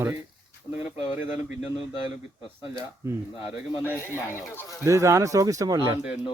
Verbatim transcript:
ഒന്നിങ്ങനെ ഫ്ലവർ ചെയ്താലും പിന്നെ ഒന്നും എന്തായാലും പ്രശ്നമില്ല. ആരോഗ്യം വന്ന മാങ്ങാവും. ഇത് ധാന സ്റ്റോക്ക് ഇഷ്ടം പോലെ